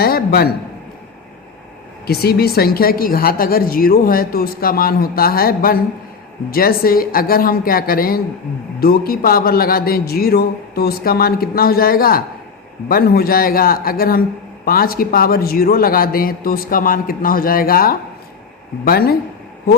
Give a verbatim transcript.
One. किसी भी संख्या की घात अगर जीरो है तो उसका मान होता है वन। जैसे अगर हम क्या करें, दो की पावर लगा दें जीरो तो उसका मान कितना हो जाएगा, वन हो जाएगा। अगर हम पाँच की पावर जीरो लगा दें तो उसका मान कितना हो जाएगा, वन